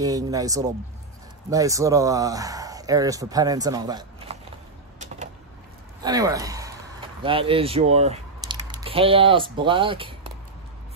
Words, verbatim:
nice little, nice little uh, areas for penance and all that. Anyway, that is your Chaos Black